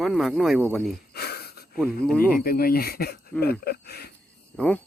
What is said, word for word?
มันหมากน้อยบ่บัดนี้ปุ่นบ่รู้เป็นไงอืมเอ้า